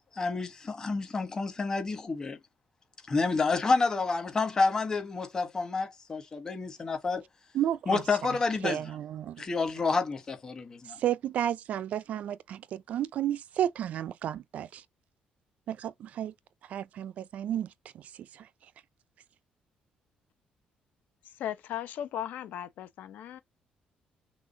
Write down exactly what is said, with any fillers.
امیرسام کنسندی خوبه، نمیدونم اشکال نداره آقا. امیرسام شهروند، مصطفی مکس ساشا بین این سه نفر مصطفی رو ولی بزن، خیال راحت مصطفی رو بزن. سپید عزیزم بفرمایید اکتگان کنی، سه تا هم گان داری، میخواید حرفم بزنی میتونی سی ثانیه سه تاشو با هم بعد بزنن.